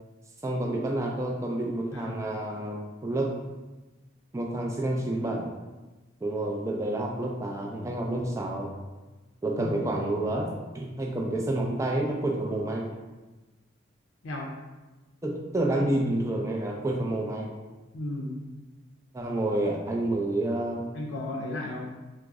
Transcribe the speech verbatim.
Xong còn bị bắt nạt cơ, còn bị một thằng à, một lớp, một thằng sinh năm chín bảy, rồi đợt đấy là học lớp tám, anh học lớp sáu, rồi cầm cái quả lúa hay cầm cái sân bóng tay ấy, nó quệt vào mồm anh. Nhau. Tức, tức là đang đi bình thường này là quệt vào mồm anh. Ừ. Xong rồi anh mới ờ, Anh có lấy lại không?